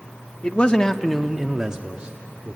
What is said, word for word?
It was an afternoon in Lesbos.